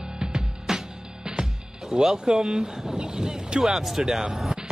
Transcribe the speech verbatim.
Welcome to Amsterdam.